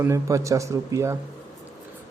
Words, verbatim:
અને પચાસ રૂપિયા